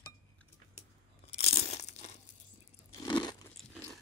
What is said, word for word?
(no speech)